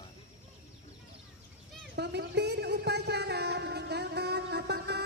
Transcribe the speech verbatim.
Pemimpin upacara meninggalkan lapangan